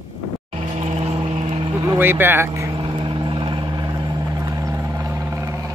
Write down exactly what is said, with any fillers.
On the way back.